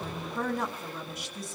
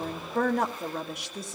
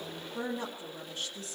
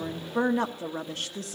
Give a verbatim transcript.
and burn up the rubbish this